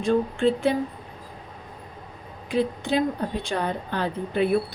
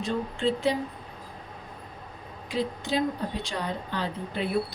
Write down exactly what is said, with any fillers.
जो कृत्रिम कृत्रिम अभिचार आदि प्रयुक्त